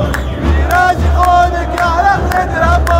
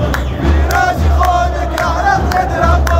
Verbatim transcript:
راجي خونك يا على القدر